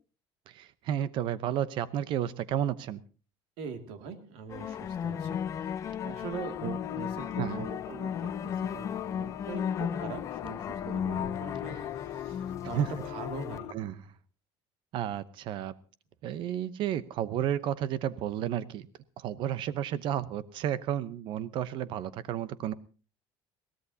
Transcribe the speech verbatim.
হ্যাঁ, এই তো ভাই ভালো আছি। আপনার কি অবস্থা? কেমন আছেন? এই তো ভাই আমিও সুস্থ আছি। আসলে মেসে তো হ্যাঁ, শরীর খুব খারাপ, অসুস্থ। তেমন একটা ভালো নাই। হ্যাঁ। আচ্ছা। এই যে খবরের কথা যেটা বললেন আরকি। তো খবর আশেপাশে যা হচ্ছে এখন মন তো আসলে ভালো থাকার মতো কোনো